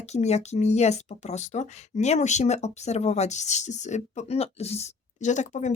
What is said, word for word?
takim, jakim jest po prostu. Nie musimy obserwować, z, z, no, z, że tak powiem,